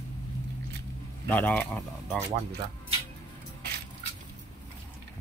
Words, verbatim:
đo đo đo, đo quanh người ta.